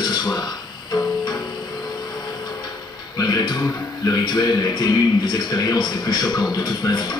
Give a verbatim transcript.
Ce soir. Malgré tout, le rituel a été l'une des expériences les plus choquantes de toute ma vie.